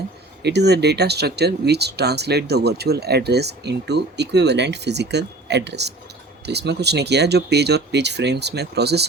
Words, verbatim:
It is a data structure which translate the virtual address into equivalent physical address. तो इसमें कुछ नहीं किया, जो पेज और पेज फ्रेम्स में प्रोसेस